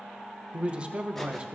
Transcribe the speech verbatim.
who was discovered by a